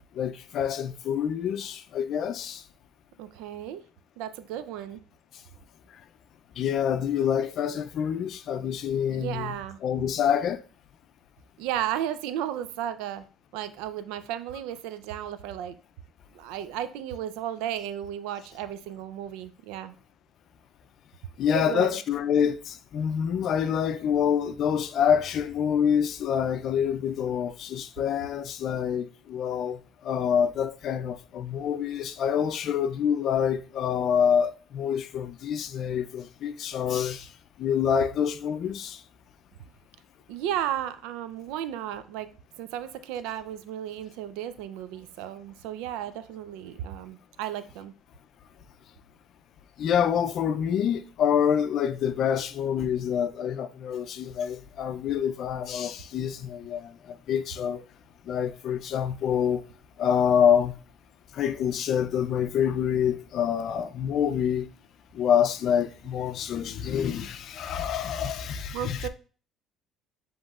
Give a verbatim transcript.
like Fast and Furious, I guess. Okay, that's a good one. Yeah, do you like Fast and Furious? Have you seen Yeah. all the saga? Yeah, I have seen all the saga. Like uh, with my family, we sit it down for like I I think it was all day. We watched every single movie. Yeah, good Yeah, that's one. great. hmm I like well those action movies, like a little bit of suspense, like well uh, that kind of uh, movies. I also do like uh, movies from Disney, from Pixar. You like those movies? Yeah, um, why not? Like since I was a kid, I was really into Disney movies. So so yeah, definitely. Um, I like them. Yeah, well, for me, are like the best movies that I have never seen. I, I'm really fan of Disney and, and Pixar. Like, for example, um, I could say that my favorite uh, movie was like Monsters Inc. Monster